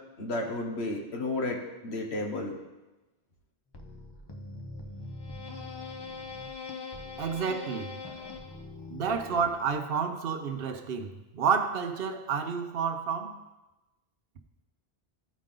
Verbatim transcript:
that would be rude at the table. Exactly. That's what I found so interesting. What culture are you for from?